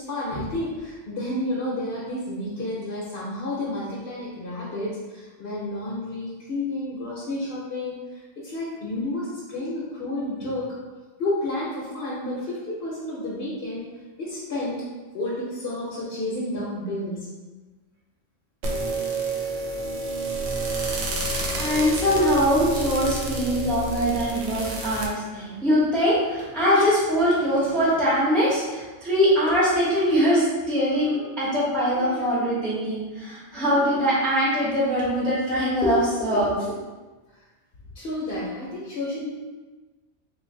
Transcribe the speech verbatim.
fun. I think then, you know, there are these weekends where somehow they multiply like rabbits, where laundry, cleaning, grocery shopping, it's like universe is playing a cruel joke. You plan for fun, but fifty percent of the weekend is spent folding socks or chasing down bills. And somehow chores feel longer than work hours. You think I'll just fold clothes for ten minutes? Three hours later, you're staring at a pile of laundry thinking, how did I enter the Bermuda Triangle of socks? True that. I think social